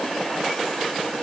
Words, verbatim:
(no speech)